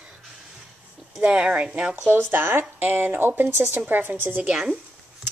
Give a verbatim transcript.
There, right now close that and open System Preferences again.